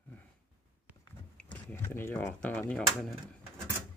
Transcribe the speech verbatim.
โอเคตัวนี้จะออกต้องเอานี่ออกแล้วนะ